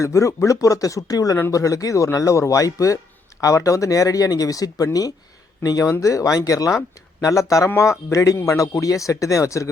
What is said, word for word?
விழு விழுப்புரத்தை சுற்றியுள்ள நண்பர்களுக்கு இது ஒரு நல்ல ஒரு வாய்ப்பு. அவர்கிட்ட வந்து நேரடியாக நீங்கள் விசிட் பண்ணி நீங்கள் வந்து வாங்கிக்கிறலாம். நல்ல தரமாக ப்ரீடிங் பண்ணக்கூடிய செட்டு தான் வச்சுருக்கு.